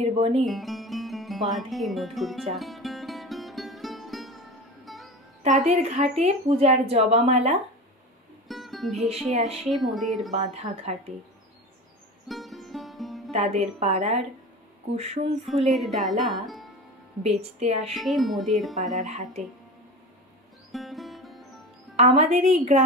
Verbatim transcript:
বনে বাঁধে মধুর চাক, তাদের ঘাটে পূজার জবামালা ভেসে আসে মোদের বাঁধা ঘাটে। তাদের পাড়ার কুসুম ফুলের ডালা বেচতে আসে মোদের পাড়ার হাটে। আমাদের এই গ্রাম